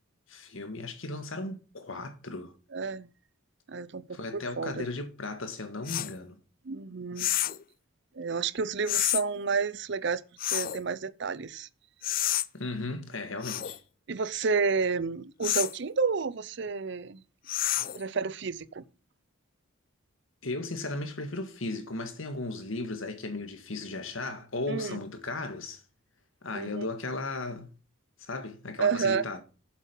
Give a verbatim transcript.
Filme, acho que lançaram quatro. É, eu tô um pouco Foi por até o fora. Cadeira de Prata, se eu não me engano. Uhum. Eu acho que os livros são mais legais porque tem mais detalhes. Uhum, é, realmente. E você usa o Kindle ou você prefere o físico? Eu, sinceramente, prefiro o físico, mas tem alguns livros aí que é meio difícil de achar, ou são Hum, muito caros. Aí eu dou uhum, aquela, sabe? Aquela aham. facilitada.